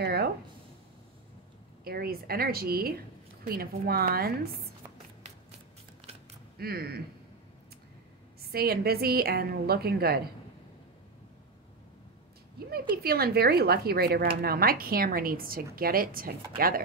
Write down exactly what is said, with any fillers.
Tarot, Aries energy, Queen of Wands. Mm. Staying busy and looking good. You might be feeling very lucky right around now. My camera needs to get it together.